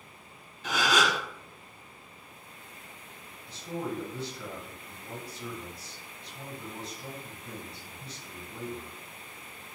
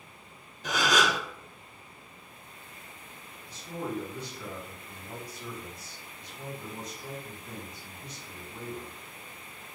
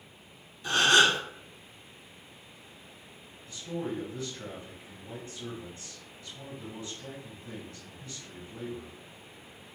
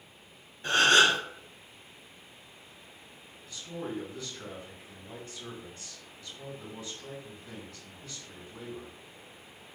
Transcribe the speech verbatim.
The story of this traffic in white servants is one of the most striking things in the history of labor.